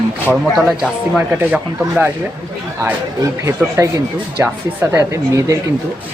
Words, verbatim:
Dharmatala jersey মার্কেটে যখন তোমরা আসবে, আর এই ভেতরটাই কিন্তু জার্সির সাথে সাথে মেয়েদের কিন্তু